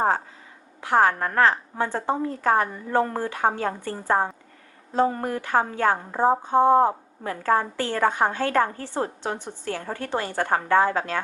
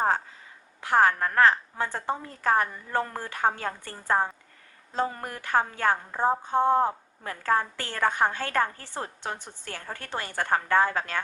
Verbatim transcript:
ผ่านนั้นอ่ะมันจะต้องมีการลงมือทำอย่างจริงจังลงมือทำอย่างรอบคอบเหมือนการตีระฆังให้ดังที่สุดจนสุดเสียงเท่าที่ตัวเองจะทำได้แบบนี้